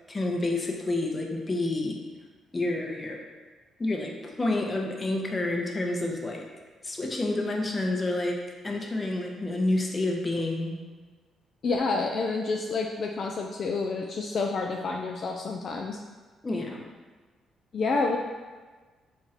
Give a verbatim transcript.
can basically like be your your your like point of anchor in terms of like switching dimensions or like entering like a new state of being. Yeah, and just like the concept too, it's just so hard to find yourself sometimes. Yeah. Yeah.